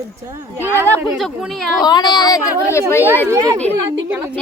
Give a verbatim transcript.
கொஞ்சம் குனியா